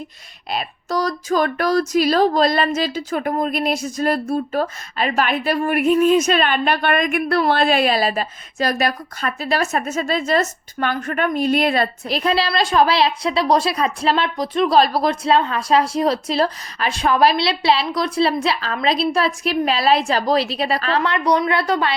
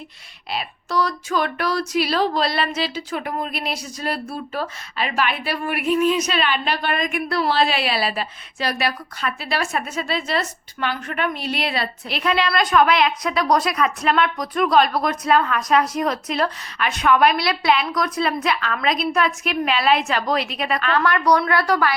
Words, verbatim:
এত ছোটও ছিল, বললাম যে একটু ছোট মুরগি নিয়ে এসেছিল দুটো, আর বাড়িতে মুরগি নিয়ে এসে রান্না করার কিন্তু মজাই আলাদা। যাক দেখো খাতে দেওয়ার সাথে সাথে জাস্ট মাংসটা মিলিয়ে যাচ্ছে। এখানে আমরা সবাই একসাথে বসে খাচ্ছিলাম আর প্রচুর গল্প করছিলাম, হাসাহাসি হচ্ছিল, আর সবাই মিলে প্ল্যান করছিলাম যে আমরা কিন্তু আজকে মেলায় যাব। এদিকে দেখো আমার বোনরা তো